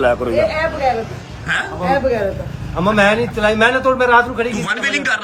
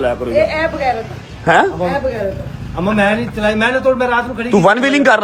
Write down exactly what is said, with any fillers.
है अम्मा मैं नहीं चलाई, मैंने तो मैं रात को खड़ी तू वन व्हीलिंग कर